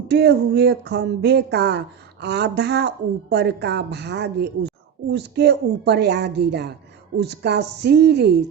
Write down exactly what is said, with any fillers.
टूटे हुए खंभे का आधा ऊपर का भाग उस, उसके ऊपर आ गिरा। उसका सिर